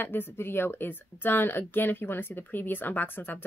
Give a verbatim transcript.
This video is done. Again, if you want to see the previous unboxings I've done,